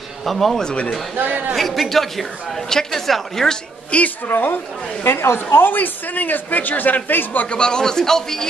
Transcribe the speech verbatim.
I'm always with it. No, no, no. Hey, Big Doug here. Check this out. Here's Istro, and I was always sending us pictures on Facebook about all this healthy eating.